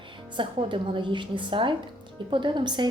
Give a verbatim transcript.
Заходимо на їхній сайт і подивимося,